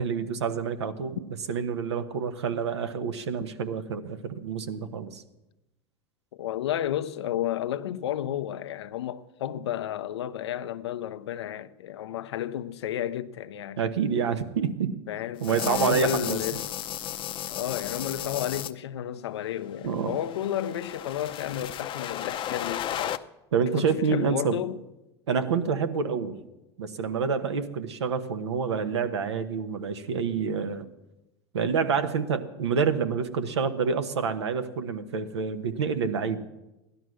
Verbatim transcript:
اللي بيدوس على الزمالك على طول، بس منه لله الكولر خلى بقى اخر وشنا مش حلو اخر اخر الموسم ده خالص. والله بص، هو الله يكون في عونه. هو يعني هم حقبة، الله بقى يعلم بقى الا ربنا، يعني هم حالتهم سيئة جدا يعني. اكيد يعني. فاهم. وما يصعبوا على اي حد بس. اه يعني هم اللي صعبوا عليك مش احنا نصعب عليهم يعني. هو كولر مشي خلاص يعني، واستحمل الضحكة دي. طب انت شايف مين انسب؟ انا كنت بحبه الاول، بس لما بدأ بقى يفقد الشغف وان هو بقى اللعب عادي وما بقاش فيه اي بقى اللعب، عارف انت المدرب لما بيفقد الشغف ده بيأثر على اللعيبه في كل ما في في- بيتنقل للعيب.